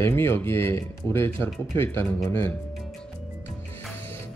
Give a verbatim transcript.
램이 여기에 올해 차로 뽑혀 있다는 거는